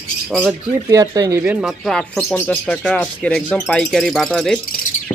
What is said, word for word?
তবে যে পেয়ারটাই নেবেন মাত্র আটশো পঞ্চাশ টাকা আজকের একদম পাইকারি বাটা রেট।